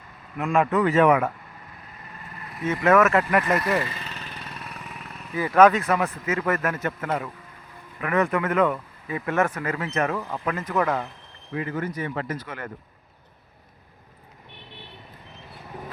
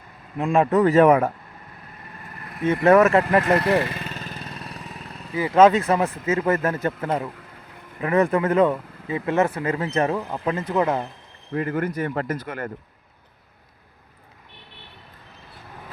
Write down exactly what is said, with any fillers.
నున్న టు విజయవాడ. ఈ ఫ్లైఓవర్ కట్టినట్లయితే ఈ ట్రాఫిక్ సమస్య తీరిపోయిద్దని చెప్తున్నారు. రెండు వేల తొమ్మిదిలో ఈ పిల్లర్స్ నిర్మించారు. అప్పటి నుంచి కూడా వీటి గురించి ఏం పట్టించుకోలేదు.